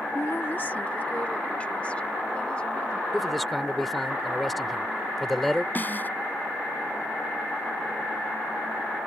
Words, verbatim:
No, listen, with greater interest. Proof of this crime will be found in arresting him for the letter